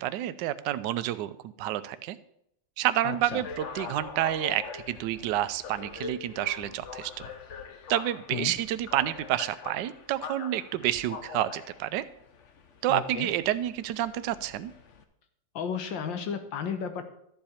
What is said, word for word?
পারে, এতে আপনার মনোযোগও খুব ভালো থাকে। আচ্ছা। সাধারণভাবে প্রতি ঘন্টায় এক থেকে দুই গ্লাস পানি খেলেই কিন্তু আসলে যথেষ্ট। তবে হুম, বেশি যদি পানি পিপাসা পায়, তখন একটু বেশিও খাওয়া যেতে পারে। তো আপনি ওকে। কি এটা নিয়ে কিছু জানতে চাচ্ছেন? অবশ্যই আমি আসলে পানির ব্যাপার